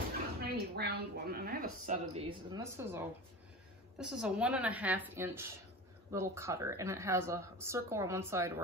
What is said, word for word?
tiny round one, and I have a set of these, and this is a this is a one and a half inch little cutter, and it has a circle on one side or